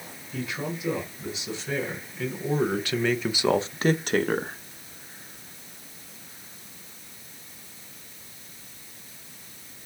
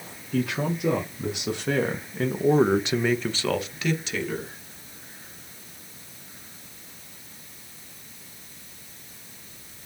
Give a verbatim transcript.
He trumped up this affair in order to make himself dictator.